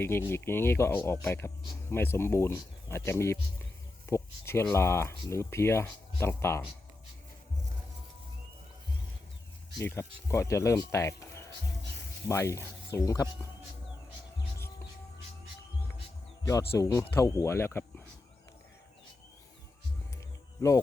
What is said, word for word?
หยิกๆอย่างนี้ก็เอาออกไปครับไม่สมบูรณ์อาจจะมีพวกเชื้อราหรือเพี้ยต่างๆนี่ครับก็จะเริ่มแตกใบสูงครับยอดสูงเท่าหัวแล้วครับโรค